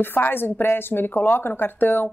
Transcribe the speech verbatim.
Ele faz o empréstimo, ele coloca no cartão,